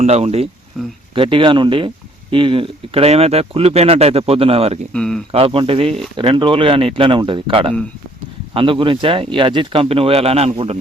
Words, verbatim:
ఉండి గట్టిగా నుండి ఈ ఇక్కడ ఏమైతే కుళ్ళిపోయినట్టు అయితే పొద్దున వారికి కాకపోతే ఇది రెండు రోజులు కానీ ఇట్లానే ఉంటది కాడ. అందు గురించే ఈ అజిత్ కంపెనీ పోయాలని అనుకుంటున్నాను.